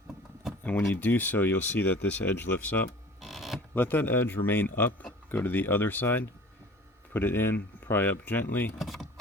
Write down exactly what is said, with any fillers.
And when you do so, you'll see that this edge lifts up. Let that edge remain up. Go to the other side, put it in, pry up gently,